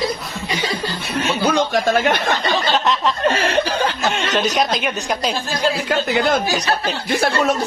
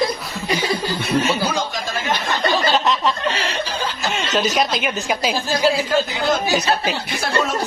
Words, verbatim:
Bulok ka talaga. So, diskarte yun, diskarte. Diskarte, diskarte, gano'n. Diskarte. Di sa gulong